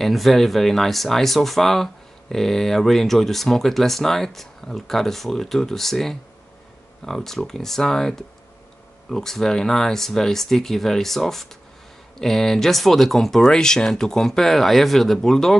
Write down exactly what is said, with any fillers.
and very very nice eye so far. uh, I really enjoyed to smoke it last night. I'll cut it for you too to see how it's looking inside. Looks very nice, very sticky, very soft. And just for the comparison, to compare, I have here the Bulldog.